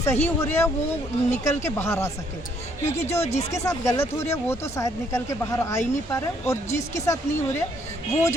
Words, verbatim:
सही हो रहा है वो निकल के बाहर आ सके, क्योंकि जो जिसके साथ गलत हो रहा है वो तो शायद निकल के बाहर आ ही नहीं पा रहा है, और जिसके साथ नहीं हो रहा है वो